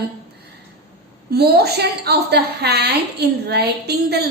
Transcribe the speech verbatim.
Motion of the hand in writing the